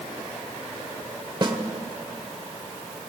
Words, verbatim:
(no speech)